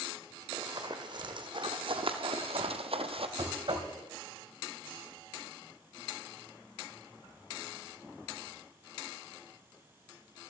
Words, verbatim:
(no speech)